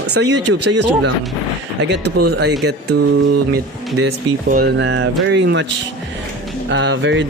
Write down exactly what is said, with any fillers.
Sa YouTube, sa YouTube oh. lang. I get to post, I get to meet these people na very much uh, very